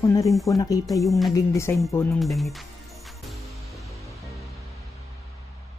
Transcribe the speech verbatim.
ko na rin po nakita yung naging design po ng damit.